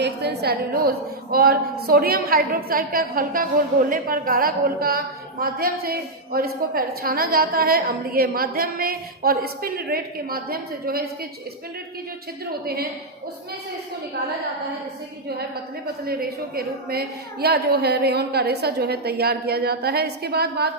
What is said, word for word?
Action cellulose और sodium hydroxide का हल्का घोल घोलने पर गाढ़ा घोल का माध्यम से और इसको फिर छाना जाता है अम्लीय माध्यम में और स्पिन रेट के माध्यम से जो है इसके स्पिन रेट के जो छिद्र होते हैं उसमें से इसको निकाला जाता है, जिससे कि जो है पतले पतले रेशों के रूप में या जो है रेयन का रेशा जो है तैयार किया जाता है। इसके बाद बात